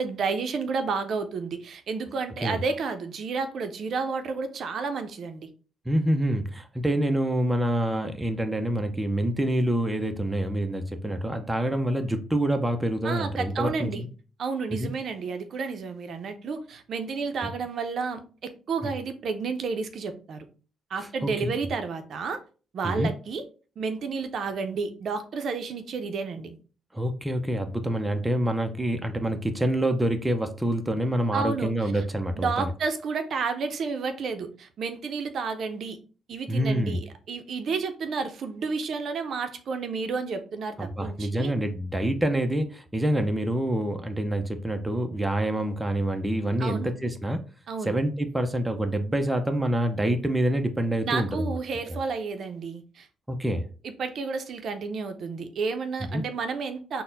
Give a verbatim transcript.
Digestion కూడా బాగా అవుతుంది. ఎందుకు అంటే ఓకే. అదే కాదు జీరా కూడా జీరా వాటర్ కూడా చాలా మంచిదండి. హుహుహు. అంటే నేను మన ఏంటంటే అండి మనకి మెంతి నీళ్ళు ఏదైతే ఉన్నాయో మీరిందాక చెప్పినట్టు అది తాగడం వల్ల జుట్టు గూడా బాగా ఆ! పెరుగుతదని అంటారు. ఖచ్ ఎంతవరకు అవునండి. నిజం? అవును. హుహు. నిజమేనండి. అది కూడా నిజమే మీరన్నట్లు మెంతి నీళ్ళు హ్మ్. తాగడం వల్ల ఎక్కువగా హ్మ్. ఇది ప్రెగ్నెంట్ లేడీస్‌కి చెప్తారు. After okay. డెలివరీ తర్వాత హుహు. వాళ్ళకి మెంతి నీళ్ళు తాగండి. డాక్టర్ సజెషన్ ఇచ్చేది ఇదేనండి. ఓకే. ఓకే. అద్భుతమండి. అంటే మనకి అంటే మన కిచెన్‌లో దొరికే వస్తువులతోనే మనం అవును. ఆరోగ్యంగా ఉండొచ్చనమాట మొత్తానికి. డాక్టర్స్ కూడా టాబ్లెట్స్ ఏమి ఇవ్వట్లేదు. మెంతి నీళ్ళు తాగండి. ఇవి హ్మ్. తినండి. ఇ ఇదే చెప్తున్నారు. ఫుడ్ విషయంలోనే మార్చుకోండి మీరు అని చెప్తున్నారు అబ్బా! తప్పించి నిజంగా అండి. డైట్ అనేది నిజంగా అండి. మీరు అంటే ఇందాక చెప్పినట్టు వ్యాయామం కానివ్వండి, ఇవన్నీ ఎంత అవును. చేసినా అవును. డెబ్బై శాతం ఒక డెబ్బై శాతం మన డైట్ మీదనే డిపెండ్ అయితూ నాకు ఉంటదనమాట హెయిర్ చెప్పాలంటే. ఫాల్ అయ్యేదండి. ఓకే. ఇప్పటికి గూడా స్టిల్ కంటిన్యూ అవుతుంది. ఏమన్నా హుహు. అంటే మనం ఎంత